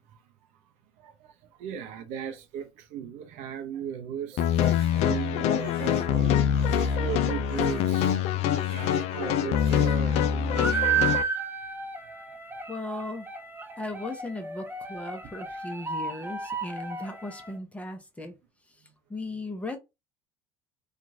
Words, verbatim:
Yeah, that's uh, true. Have you ever sketched uh, solo breaks after a flawed project? Well, I was in a book club for a few years, and that was fantastic. We read